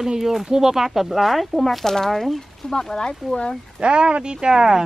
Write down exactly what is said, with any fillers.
นิยมผู้บ่มากกับหลายผู้มากกับหลายผู้มากกับหลายกลัวจ้าสวัสดีจ้า